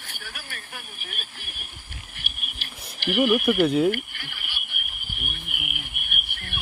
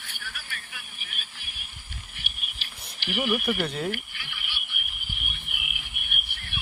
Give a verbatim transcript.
이건 어떻게 하지?